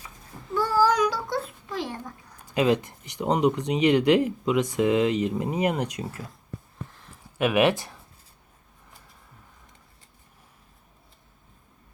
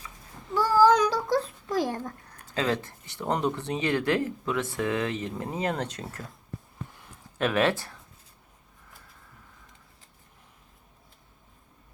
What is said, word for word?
Bu on dokuz bu yana. Evet. İşte on dokuzun yeri de burası. yirminin yanı çünkü. Evet.